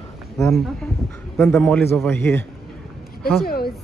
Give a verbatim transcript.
Then, okay. then the mall is over here. It's huh? yours.